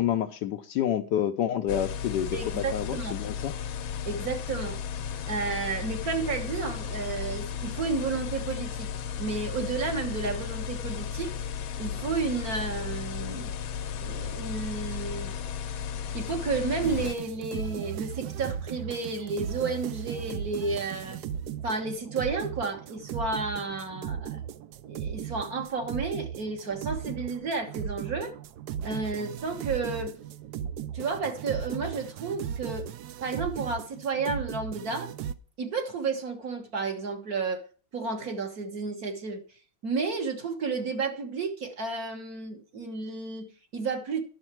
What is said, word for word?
un marché boursier où on peut vendre et acheter des, des faux patins à voile, c'est Exactement. bien ça? Exactement. Euh, mais comme tu as dit, hein, euh, il faut une volonté politique. Mais au-delà même de la volonté politique, il faut une, euh, une- il faut que même les, les- le secteur privé, les O N G, les, euh, enfin, les citoyens, quoi, ils soient, ils soient informés et ils soient sensibilisés à ces enjeux, euh, sans que, tu vois, parce que euh, moi je trouve que, par exemple, pour un citoyen lambda, il peut trouver son compte, par exemple, euh, pour entrer dans ces initiatives. Mais je trouve que le débat public, euh, il, il va plus